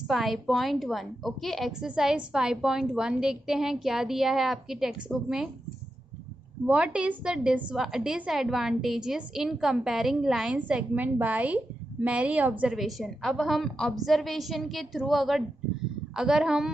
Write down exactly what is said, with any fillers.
Five point one. Okay, exercise five point one देखते हैं क्या दिया है आपकी टेक्स्ट बुक में। What is the disadvantages in comparing line segment bye मेरी ऑब्जर्वेशन। अब हम ऑब्जर्वेशन के थ्रू अगर अगर हम